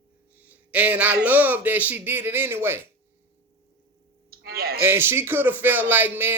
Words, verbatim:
And I love that she did it anyway. Yes. And she could have felt like, man,